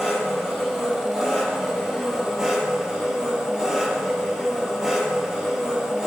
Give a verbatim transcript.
(no speech)